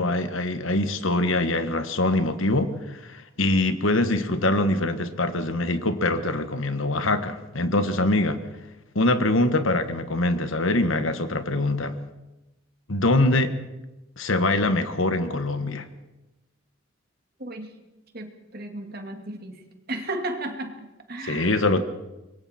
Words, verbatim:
hay, hay, hay historia y hay razón y motivo, y puedes disfrutarlo en diferentes partes de México, pero te recomiendo Oaxaca. Entonces, amiga, una pregunta para que me comentes, a ver, y me hagas otra pregunta. ¿Dónde se baila mejor en Colombia? Uy, qué pregunta más difícil. Sí, solo